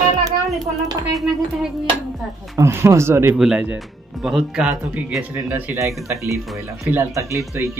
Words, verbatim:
Sorry भुला जाए बहुत कहा तो कि गैस सिलेंडर सिलाए के तकलीफ होएला। फिलहाल तकलीफ तो एक